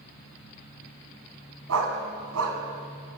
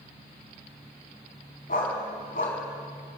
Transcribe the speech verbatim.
(no speech)